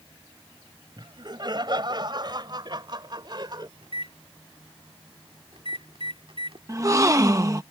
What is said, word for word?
Oh!